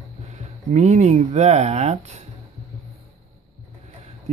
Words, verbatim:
meaning that